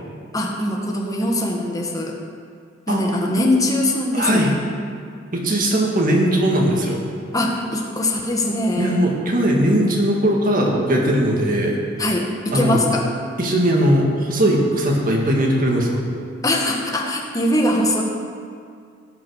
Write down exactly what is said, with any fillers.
あ、今子供よんさいなんです。なんで、あの、年中さんですね。はい。うち下の子年長なんですよ。あ、いっこ差ですいや、ね。もう去年年中の頃から僕やってるので、はい。いけますあの、か？一緒にあの、細い草とかいっぱい抜いてくれますよ。指が細い。